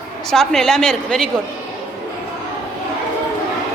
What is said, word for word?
Sharpener எல்லாமே இருக்குது. Very good.